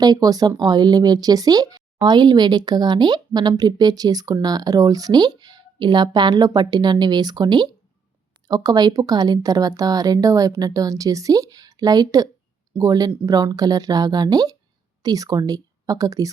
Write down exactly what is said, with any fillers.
Fry కోసం ఆయిల్ని వేడి చేసి ఆయిల్ వేడెక్కగానే మనం ప్రిపేర్ చేసుకున్న రోల్స్ని ఇలా ప్యాన్లో పట్టినన్ని వేసుకొని ఒకవైపు కాలిన తర్వాత రెండో వైపున టర్న్ చేసి లైట్ గోల్డెన్ బ్రౌన్ కలర్ రాగానే తీసుకోండి, పక్కకు తీసుకోండి.